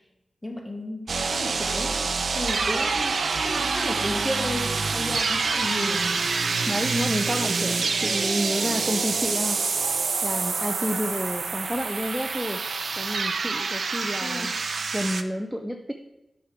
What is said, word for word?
Những bạn khá là trẻ nên là cũng rất là tình yêu tham gia rất là nhiều. Đấy, nhưng mà mình các bạn trẻ thì mình nhớ ra công ty chị à, làm i tê bây giờ toàn các bạn Gen Z thôi. Còn mình chị có khi là gần lớn tuổi nhất tích